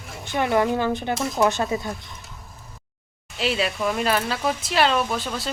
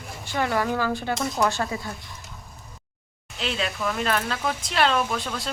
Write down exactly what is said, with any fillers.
চলো আমি মাংসটা এখন কষাতে থাকি। এই দেখো আমি রান্না করছি আর ও বসে বসে